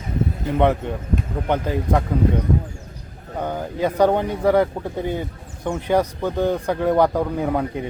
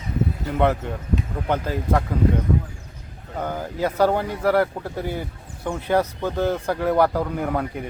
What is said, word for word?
निंबाळकर, रुपालताई चाकणकर या सर्वांनी जरा कुठंतरी संशयास्पद सगळे वातावरण निर्माण केले.